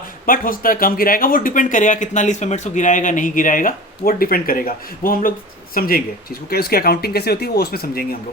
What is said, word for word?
But हो सकता है कम गिराएगा, वो डिपेंड करेगा कितना लीज पेमेंट्स को गिराएगा नहीं गिराएगा, वो डिपेंड करेगा, वो हम लोग समझेंगे चीज़ को, उसकी अकाउंटिंग कैसे होती है वो उसमें समझेंगे हम लोग।